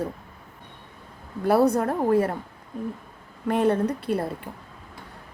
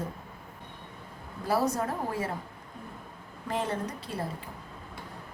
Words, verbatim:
ப்ளவுஸோட உயரம் மேலேருந்து கீழே வரைக்கும்.